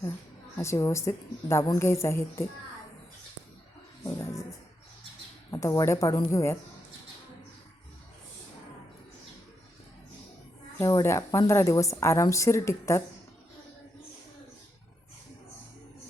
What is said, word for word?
असे व्यवस्थित दाबून घ्यायचे आहेत ते. आता वड्या पाडून घेऊयात. ह्या वड्या पंधरा दिवस आरामशीर टिकतात.